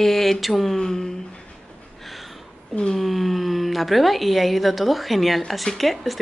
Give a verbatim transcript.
He hecho un, una prueba y ha ido todo genial, así que estoy